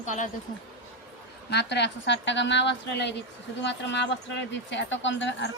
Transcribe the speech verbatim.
Colour দেখুন, মাত্র একশো ষাট টাকা মা বস্ত্রালয় দিচ্ছে, শুধুমাত্র মা বস্ত্রালয় দিচ্ছে এত কম দামে। আর